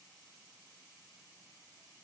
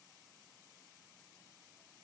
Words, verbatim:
(no speech)